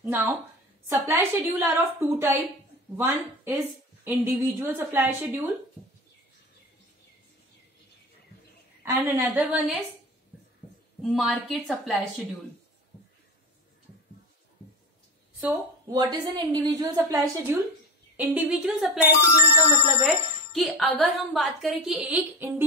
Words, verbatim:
Now, supply schedule are of two types. One is individual supply schedule and another one is market supply schedule. So, what is an individual supply schedule? Individual supply schedule का मतलब है कि अगर हम बात करें कि एक